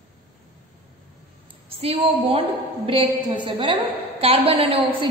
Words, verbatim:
सी ओ bond break થશે, બરાબર. Carbon અને ઓક્સિજન